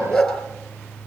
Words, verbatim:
(no speech)